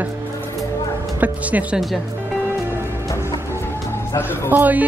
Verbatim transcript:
Praktycznie wszędzie. Oj.